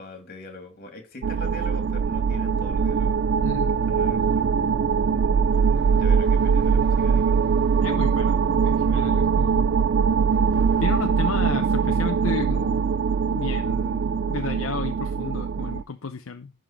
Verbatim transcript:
de diálogo. Como existen los diálogos, pero no tienen todos los diálogos. Mm. Yo creo que depende de la música de igual. Es muy bueno. En general es como... Tiene unos temas sorpresivamente bien detallados y profundos como en composición.